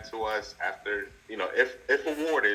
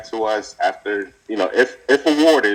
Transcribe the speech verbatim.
to us after, you know, if if awarded.